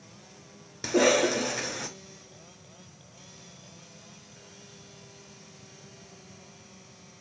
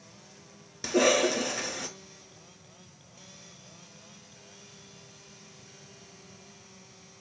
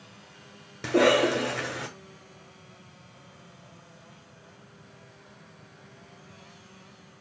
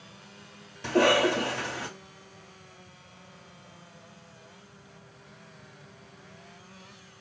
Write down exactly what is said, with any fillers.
(no speech)